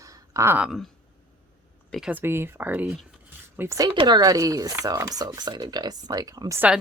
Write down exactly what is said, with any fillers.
um, because we've already, we've saved it already. So I'm so excited, guys. Like I'm sad